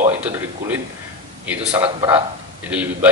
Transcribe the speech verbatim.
oh itu dari kulit itu sangat berat, jadi lebih baik